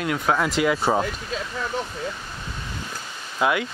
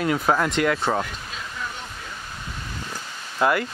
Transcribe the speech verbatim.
For anti-aircraft. Hey?